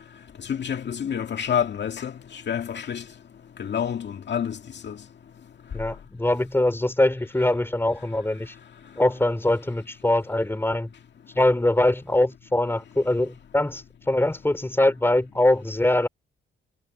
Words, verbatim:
Das würde mich das würde mir einfach schaden, weißt du? Ich wäre einfach schlecht gelaunt und alles, dies, das. Ja, so habe ich das, also das gleiche Gefühl habe ich dann auch immer, wenn ich aufhören sollte mit Sport allgemein. Vor allem, da war ich auch vor einer, also ganz, vor einer ganz kurzen Zeit war ich auch sehr